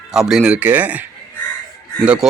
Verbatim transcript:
அப்படின்னு இருக்குது. இந்த கோ